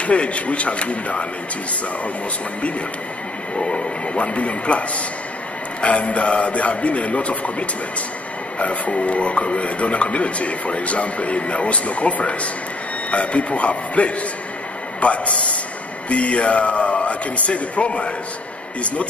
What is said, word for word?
hedge which has been done, it is uh, almost one billion or one billion plus. And uh, there have been a lot of commitments uh, for the donor community. For example, in the Oslo conference, uh, people have pledged. But the, uh, I can say the promise is not